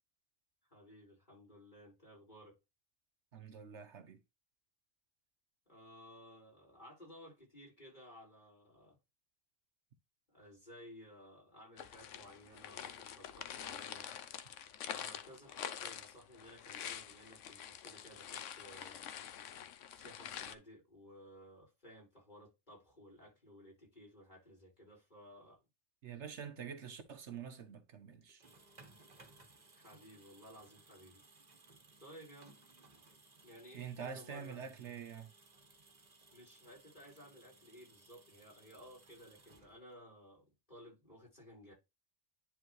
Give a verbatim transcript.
حبيبي الحمد لله، انت إيه اخبارك؟ الحمد لله يا حبيبي. آه، قعدت ادور كتير كده على ازاي آه، اعمل حاجات معينه واخد تاسكات معينه. فكذا حد نصحني ان انا اكلمك بما انك انت كده كده دخلت سياحه وفنادق وفاهم في حوار الطبخ والاكل والاتيكيت والحاجات اللي زي كده. ف يا باشا انت جيت للشخص المناسب، ما تكملش. حبيبي والله العظيم حبيبي. طيب يا عم، يعني ايه ايه انت الفكره عايز تعمل بره؟ اكل ايه يعني؟ مش حته عايز اعمل اكل ايه بالظبط، هي هي اه كده، لكن انا طالب واخد سكن جامعي.